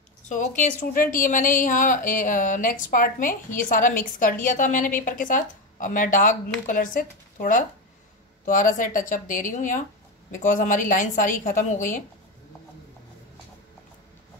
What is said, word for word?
So okay student, ये मैंने यहाँ नेक्स्ट पार्ट में ये सारा मिक्स कर लिया था मैंने पेपर के साथ। अब मैं डार्क ब्लू कलर से थोड़ा दोबारा से टचअप दे रही हूँ यहाँ, बिकॉज हमारी लाइन सारी ख़त्म हो गई हैं।